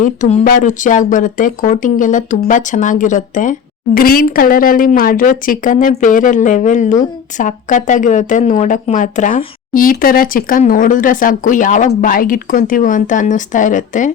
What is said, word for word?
ತುಂಬಾ ರುಚಿಯಾಗಿ ಬರುತ್ತೆ, ಕೋಟಿಂಗ್ ಎಲ್ಲ ತುಂಬಾ ಚೆನ್ನಾಗಿರುತ್ತೆ. ಗ್ರೀನ್ ಕಲರ್ ಅಲ್ಲಿ ಮಾಡಿರೋ ಚಿಕನ್ ಬೇರೆ ಲೆವೆಲ್, ಸಖತ್ತಾಗಿರುತ್ತೆ ನೋಡಕ್ ಮಾತ್ರ. ಈ ತರ ಚಿಕನ್ ನೋಡಿದ್ರೆ ಸಾಕು ಯಾವಾಗ ಬಾಯಿಗೆ ಇಟ್ಕೊಂತೀವೋ ಅಂತ ಅನ್ನಿಸ್ತಾ ಇರುತ್ತೆ.